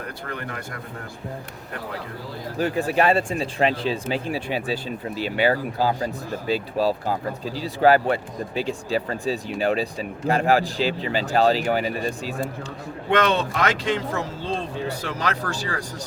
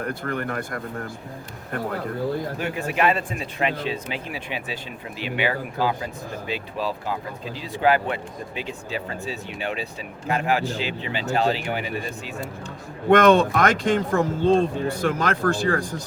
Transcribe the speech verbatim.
It's really nice having them him like it. Luke, as a guy that's in the trenches, making the transition from the American Conference to the Big twelve Conference, could you describe what the biggest differences you noticed and kind of how it shaped your mentality going into this season? Well, I came from Louisville, so my first year at